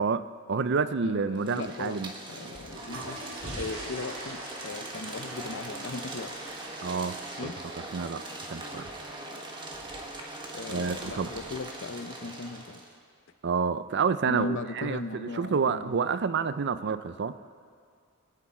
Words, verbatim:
هو هو دلوقتي المدرب الحالي مش آه، في وقت آه، كان موجود معاهم معاهم بطولة. اه كنت فكرتنا لا ما كانش معايا. آه، آه، طب على طول في أول مثلا سنة كده. اه في اول سنه بعدين بعد كده يعني في- شفت هو هو اخذ معانا اتنين افريقيا صح؟